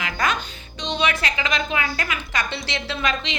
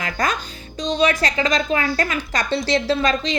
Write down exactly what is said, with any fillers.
two words ఎక్కడి వరకు అంటే మనకి కపిల్ తీర్థం వరకు